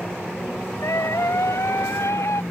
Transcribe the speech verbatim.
(no speech)